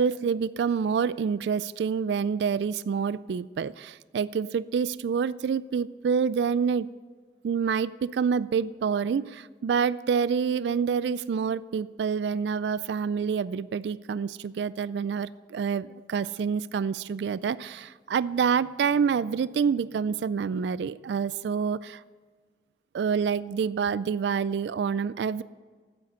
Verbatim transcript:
They become more interesting when there is more people. Like if it is two or three people, then it might become a bit boring. But there is, when there is more people, when our family, everybody comes together, when our uh, cousins comes together, at that time everything becomes a memory. Uh, so uh, like Diba, Diwali, Onam, every